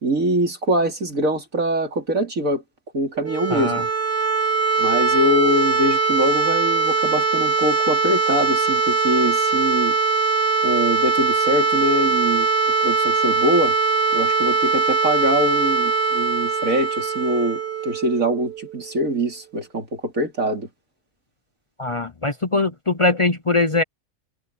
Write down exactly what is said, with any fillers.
e escoar esses grãos pra cooperativa, com o caminhão mesmo. Ah. Mas eu vejo que logo vai vou acabar ficando um pouco apertado, assim, porque se, eh, der tudo certo, né, e a produção for boa, eu acho que eu vou ter que até pagar um um frete, assim, ou terceirizar algum tipo de serviço, vai ficar um pouco apertado. Ah, mas tu, quando tu pretende, por exemplo,